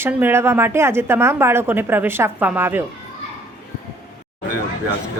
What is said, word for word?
શિક્ષણ મેળવવા માટે આજે તમામ બાળકોને પ્રવેશ આપવામાં આવ્યો. અભ્યાસ